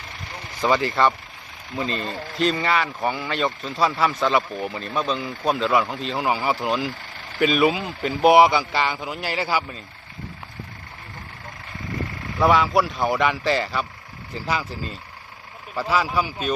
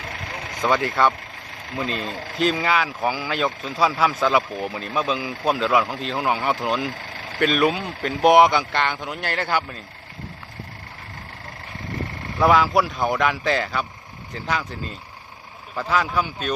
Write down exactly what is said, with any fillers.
สวัสดีครับมื้อนี้ทีมงานของนายกสุนทรถ้ำสารโปมื้อนี้มาเบิ่งความเดือดร้อนของพี่ของน้องเฮาถนนเป็นหลุมเป็นบ่อกลางๆถนนใหญ่เลยครับมื้อนี้ระหว่างพ้นเถาด้านแต่ครับเส้นทางเส้นนี้ประธานคำติว